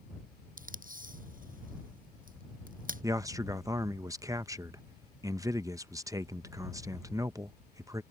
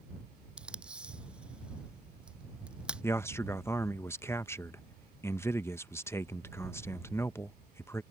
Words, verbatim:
The Ostrogoth army was captured, and Witigis was taken to Constantinople, a